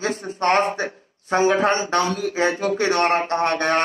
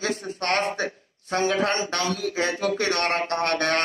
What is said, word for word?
विश्व स्वास्थ्य संगठन डब्ल्यू एच ओ के द्वारा कहा गया